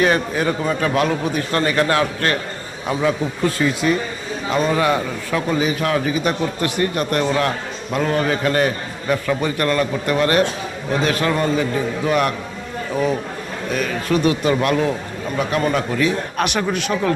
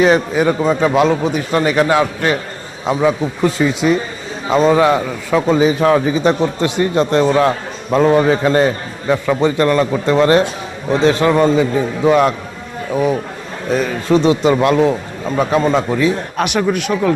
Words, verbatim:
এরকম একটা ভালো প্রতিষ্ঠান এখানে আসছে আমরা খুব খুশি হয়েছি। আমরা সকলে সহযোগিতা করতেছি যাতে ওরা ভালোভাবে এখানে ব্যবসা পরিচালনা করতে পারে। ওদের সর্বাঙ্গীন দোয়া ও সুদূরতর ভালো আমরা কামনা করি। আশা করি সকল